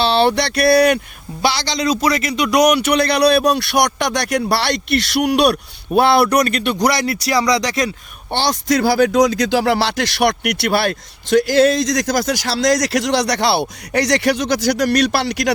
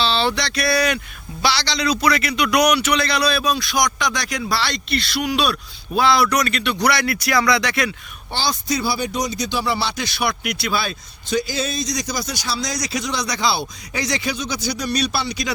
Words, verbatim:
দেখেন বাগানের উপরে কিন্তু ড্রোন চলে গেল এবং শটটা দেখেন ভাই কি সুন্দর। ওয়াও, ড্রোন কিন্তু ঘুরাই নিচ্ছি আমরা, দেখেন অস্থিরভাবে ড্রোন কিন্তু আমরা মাঠের শট নিচ্ছি ভাই। সো এই যে দেখতে পাচ্ছেন সামনে এই যে খেজুর গাছ দেখাও, এই যে খেজুর গাছের সাথে মিল পান কিনা